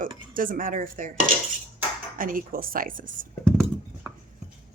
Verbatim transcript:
It doesn't matter if they're unequal sizes.